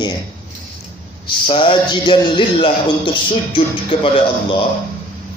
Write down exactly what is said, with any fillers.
ya, sajidan lillah, untuk sujud kepada Allah,